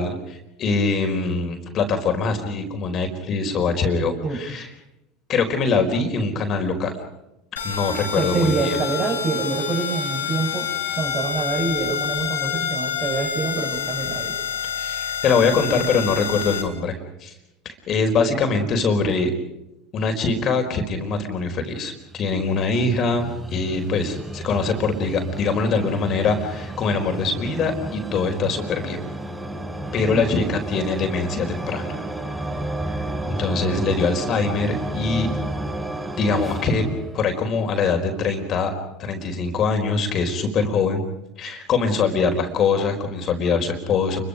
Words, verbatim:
em, plataformas así como Netflix o H B O. Mm. Creo que me la vi en un canal local. No Esa recuerdo muy sería bien. Escalera al Cielo. Yo recuerdo que en un tiempo comenzaron a dar y era una muy famosa que se llama Escalera al Cielo, pero nunca me la vi. Te la voy a contar, pero no recuerdo el nombre. Es básicamente sobre una chica que tiene un matrimonio feliz. Tienen una hija y pues se conoce por, diga- digámoslo de alguna manera, con el amor de su vida y todo está súper bien. Pero la chica tiene demencia temprana. Entonces le dio Alzheimer y digamos que por ahí como a la edad de treinta, treinta y cinco años, que es súper joven, comenzó a olvidar las cosas, comenzó a olvidar a su esposo,